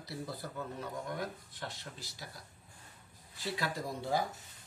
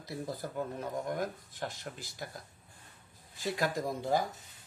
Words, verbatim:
তিন বছর পর মুনাফা পাবেন সাতশো বিশ টাকা। শিক্ষার্থী বন্ধুরা,